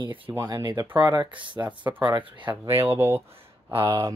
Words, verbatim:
If you want any of the products, that's the products we have available. Um,